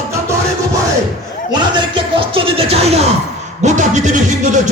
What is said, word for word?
অনেক উপরে, ওনাদেরকে কষ্ট দিতে চাই না। গোটা পৃথিবীর হিন্দুদের